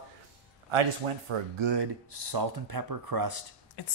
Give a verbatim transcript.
I just went for a good salt and pepper crust.